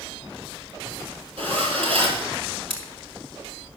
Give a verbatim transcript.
(no speech)